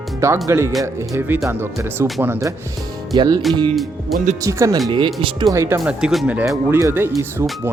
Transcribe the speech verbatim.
ಡಾಗ್ಗಳಿಗೆ heavy ತಂದು ಹೋಗ್ತಾರೆ soup ಬೋನ್ ಅಂದರೆ. ಎಲ್ಲಿ ಈ ಒಂದು ಚಿಕನ್ನಲ್ಲಿ ಇಷ್ಟು ಐಟಮ್ನ ತೆಗೆದ್ಮೇಲೆ ಉಳಿಯೋದೇ ಈ ಸೂಪ್ ಬೋನ್.